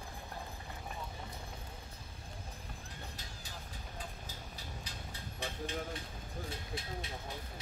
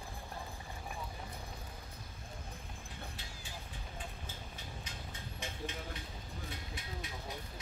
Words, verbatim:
Başkalarının bu konuda halkın